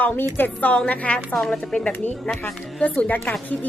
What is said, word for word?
ซองมีเจ็ดซองนะคะซองเราจะเป็นแบบนี้นะคะเพื่อสูญญากาศที่ดี